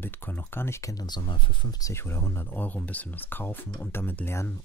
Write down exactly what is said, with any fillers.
Bitcoin noch gar nicht kennt und soll mal für fünfzig oder hundert Euro ein bisschen was kaufen und damit lernen